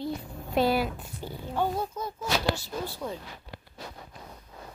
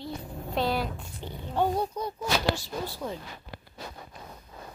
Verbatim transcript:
Fancy. Oh, look, look, look, there's Sprucewood.